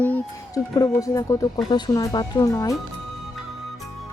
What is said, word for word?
চুপ করে বসে থাকো, তো কথা শোনার পাত্র নয়।